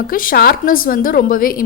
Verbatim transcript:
நமக்கு ஷார்ப்னஸ் வந்து ரொம்பவே